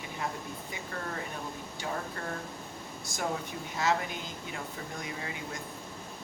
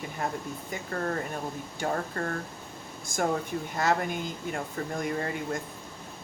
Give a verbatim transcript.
You can have it be thicker and it'll be darker. So if you have any, you know, familiarity with